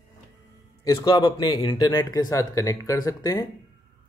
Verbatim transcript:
इसको आप अपने इंटरनेट के साथ कनेक्ट कर सकते हैं